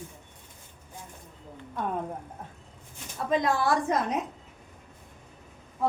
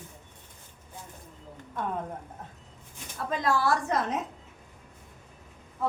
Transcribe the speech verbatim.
ആ വേണ്ട. അപ്പം ലാർജാണ്.